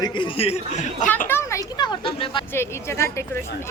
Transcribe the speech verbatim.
ছাড়তাম না, কি তা করতাম রে বাচ্চা। এই জায়গার ডেকোরেশন